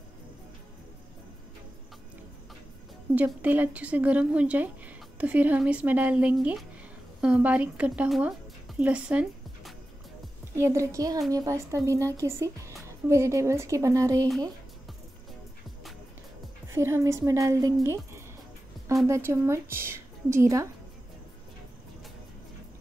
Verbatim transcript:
जब तेल अच्छे से गर्म हो जाए तो फिर हम इसमें डाल देंगे बारीक कटा हुआ लहसुन। याद रखिए हम ये पास्ता बिना किसी वेजिटेबल्स के बना रहे हैं। फिर हम इसमें डाल देंगे आधा चम्मच जीरा,